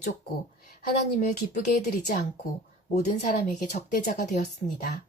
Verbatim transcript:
쫓고 하나님을 기쁘게 해드리지 않고 모든 사람에게 적대자가 되었습니다.